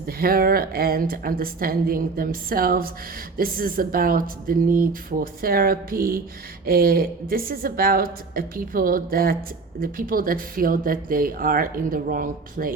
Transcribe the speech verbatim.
her and understanding themselves. This is about the need for therapy. Uh, this is about uh, people that the people that feel that they are in the wrong place.